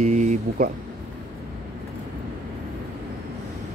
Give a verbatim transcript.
dibuka.